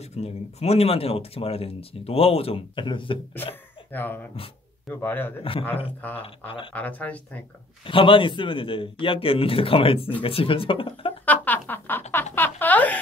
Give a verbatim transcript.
싶은 얘기는 부모님한테는 어떻게 말해야 되는지 노하우 좀 알려주세요. 야 이거 말해야 돼? 알아서 다 알아, 알아차리실 테니까. 가만히 있으면 이제 이 학기 했는데도 가만히 있으니까 집에서